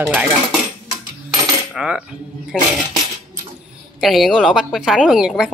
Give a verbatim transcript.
lại rồi đó. Cái này cái này hiện có lỗ bắt bắt sắn luôn nha các bác.